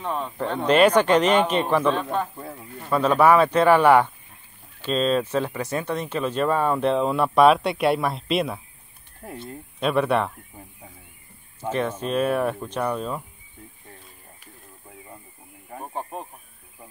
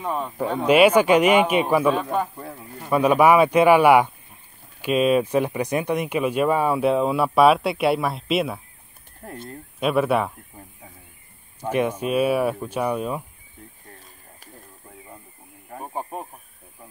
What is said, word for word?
No, bueno, de eso que digan que cuando, cuando los van a meter a la... que se les presenta, dicen que los lleva a, donde, a una parte que hay más espinas. Sí. Es verdad. Sí, cuéntame. Que así he escuchado yo. Sí, que así lo va llevando con engaño. Poco a poco.